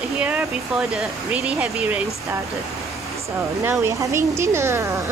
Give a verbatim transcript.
here before the really heavy rain started. So now we're having dinner.